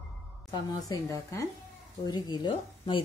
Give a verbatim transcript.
സമോസ ഉണ്ടാക്കാൻ ഒരു കിലോ മൈദ